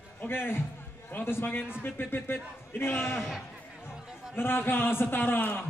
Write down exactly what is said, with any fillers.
Oke, okay, waktu semakin speed, speed, speed, speed. Inilah neraka setara.